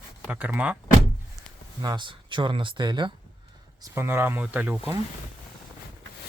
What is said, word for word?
та керма. У нас чорна стеля з панорамою та люком.